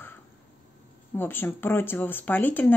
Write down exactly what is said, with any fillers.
В общем, противовоспалительное